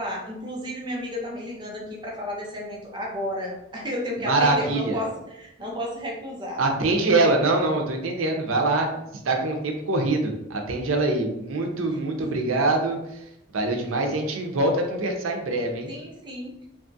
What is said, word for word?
Tá, inclusive minha amiga tá me ligando aqui para falar desse evento agora. Aí eu tenho que atender, eu não Maravilha. posso, não posso recusar. Atende ela. Não, não, eu tô entendendo. Vai lá. Você tá com o tempo corrido. Atende ela aí. Muito, muito obrigado. Valeu demais. E a gente volta a conversar em breve, hein? Sim, sim.